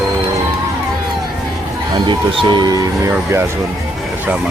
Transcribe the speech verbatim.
So, nandito si Mayor Biazon kasama